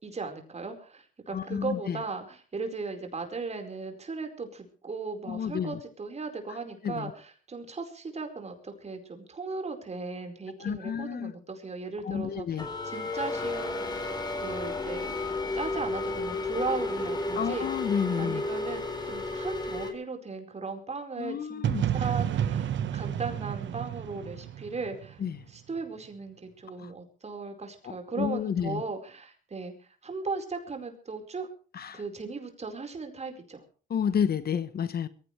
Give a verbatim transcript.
이지 않을까요? 그러니까 아 네. 그거보다 예를 들면 이제 마들렌은 틀에 또 붓고 막 어 네. 설거지도 해야 되고 네네. 하니까 좀 첫 시작은 어떻게 좀 통으로 된 베이킹을 해 보는 건 아. 어떠세요? 예를 어 들어서 네네. 진짜 쉬운 그 이제 짜지 않아도 되는 아 브라우니라든지 네네. 아니면은 좀 한 덩어리로 된 그런 빵을 음. 진짜 간단한 빵으로 레시피를 네. 시도해 보시는 게 좀 어떨까 어 싶어요. 오 그러면은 네. 더 네 한 번 시작하면 또 쭉 그 아. 재미 붙여서 하시는 타입이죠? 어 네네네. 맞아요.